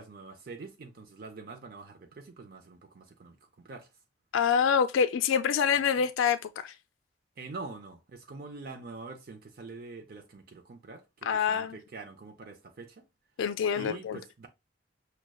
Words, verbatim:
nuevas series y entonces las demás van a bajar de precio y pues me va a ser un poco más económico comprarlas. Ah, ok. Y siempre salen en esta época. Eh, no, no, es como la nueva versión que sale de, de las que me quiero comprar, que Ah, justamente quedaron como para esta fecha entiendo, y entiendo. pues da.